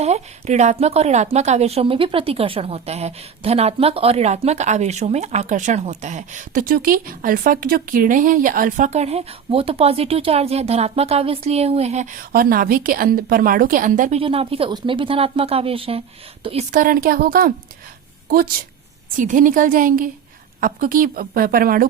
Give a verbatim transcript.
है, ऋणात्मक और ऋणात्मक आवेशों में भी प्रतिकर्षण होता है, धनात्मक और ऋणात्मक आवेशों में आकर्षण होता है। तो चूंकि अल्फा की जो किरणें हैं या अल्फा कण है वो तो पॉजिटिव चार्ज है, धनात्मक आवेश लिए हुए हैं, और नाभिक के अंदर, परमाणु के अंदर भी जो नाभिक है उसमें भी धनात्मक आवेश है। तो इस कारण क्या होगा, कुछ सीधे निकल जाएंगे। अब क्योंकि परमाणु